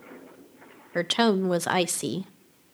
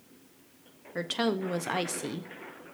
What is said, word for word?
Her tone was icy.